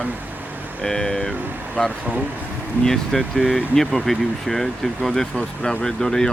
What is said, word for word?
Warchoł niestety nie pochylił się, tylko odesłał sprawę do rejonu.